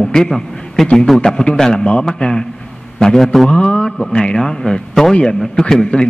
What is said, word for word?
một kiếp không? Cái chuyện tu tập của chúng ta là mở mắt ra, là cho tu hết một ngày đó, rồi tối về trước khi mình đi